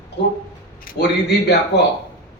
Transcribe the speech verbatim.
খুব পরিধি ব্যাপক